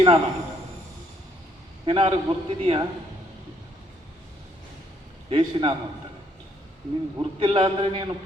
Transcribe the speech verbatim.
ನಾನು ಏನಾದ್ರು ಗುರ್ತಿದೆಯಾ? ಏಸು ನಾನು ಅಂತ ನಿನ್ಗೆ ಗುರ್ತಿಲ್ಲ ಅಂದರೆ ನೀನು